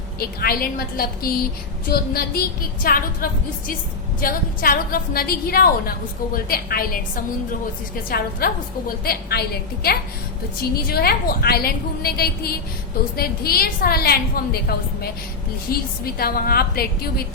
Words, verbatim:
एक आइलैंड मतलब कि जो नदी के चारों तरफ, उस जिस जगह के चारों तरफ नदी घिरा हो ना, उसको बोलते हैं आइलैंड। समुद्र हो जिसके चारों तरफ, उसको बोलते हैं आइलैंड, ठीक है। तो चीनी जो है वो आइलैंड घूमने गई थी, तो उसने ढेर सारा लैंडफॉर्म देखा, उसमें हिल्स भी था, वहां प्लेट्यू भी